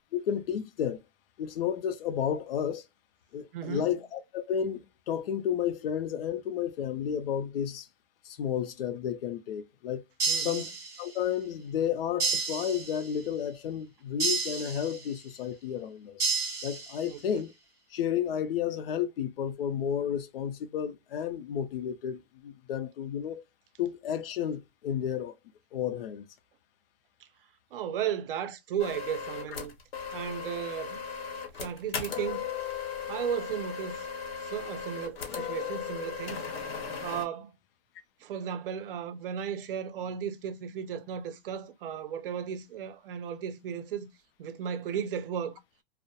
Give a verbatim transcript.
we can teach them. It's not just about us. Mm-hmm. Like I have been talking to my friends and to my family about this small step they can take. Like some sometimes they are surprised that little action really can help the society around us. Like I Okay. think sharing ideas help people for more responsible and motivated them to you know took action in their own hands. Oh, well, that's true, I guess. I mean, and uh, frankly speaking, I also notice so, a similar situation, similar things. Uh, for example, uh, when I share all these tips which we just now discussed, uh, whatever these uh, and all the experiences with my colleagues at work,